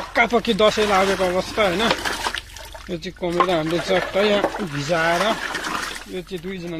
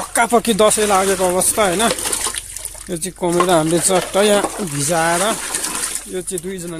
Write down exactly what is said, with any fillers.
पक्कापक्की दसैँ लागेको अवस्था होइन। यो चाहिँ कमेरा हामीले चट्ट यहाँ भिजाएर यो चाहिँ दुईजना